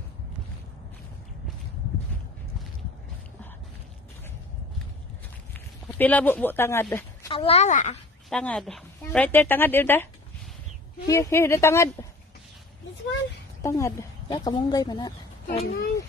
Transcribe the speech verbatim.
Pila bu bu tangad. Alala. Tangad. Right there, tangad there. Here, here, the tangad. This one. Tangad. Ya kamunggay mana. Tangad.